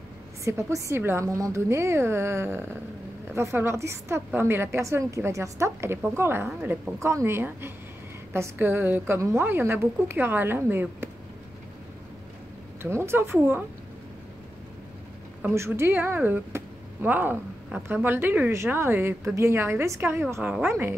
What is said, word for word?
C'est pas possible, à un moment donné, euh, il va falloir dire stop. Hein. Mais la personne qui va dire stop, elle n'est pas encore là, hein, elle n'est pas encore née. Hein. Parce que, comme moi, il y en a beaucoup qui râlent, hein, mais tout le monde s'en fout. Hein. Comme je vous dis, hein, euh, moi, après moi le déluge, hein, et il peut bien y arriver ce qui arrivera. Ouais, mais